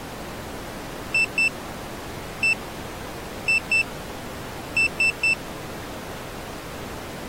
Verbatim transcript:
(no speech)